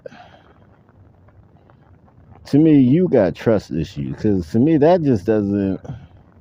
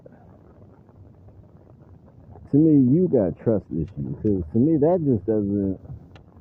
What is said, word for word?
to me, you got trust issues. Because to me, that just doesn't...